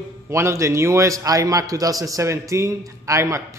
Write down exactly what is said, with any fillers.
one of the newest iMac twenty seventeen iMac